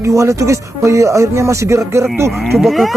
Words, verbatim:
Gimana tuh guys? Oh iya, airnya masih gerak-gerak tuh. Coba kakak